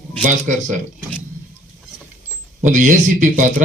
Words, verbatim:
Bhaskar sir. ಒಂದು A C P ಪಾತ್ರ